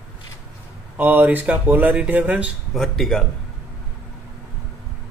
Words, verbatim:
और इसका पोलरिटी है फ्रेंड्स वर्टिकल।